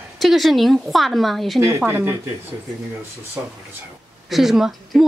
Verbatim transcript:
这个是您画的吗？也是您画的吗？对对对，是对那个是烧烤的柴火。是什么？木